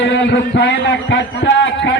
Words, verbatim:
రూపాయల కట్ట